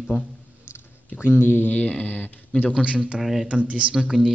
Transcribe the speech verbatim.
e quindi eh, mi devo concentrare tantissimo e quindi